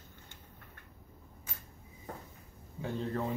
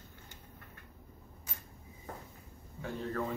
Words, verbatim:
Then you're going